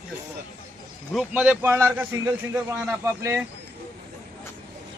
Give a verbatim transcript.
Group मध्ये पळणार का सिंगल सिंगल पळणार आपापले?